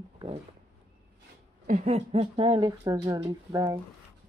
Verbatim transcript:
Kijk. Hij ligt er zo lief bij.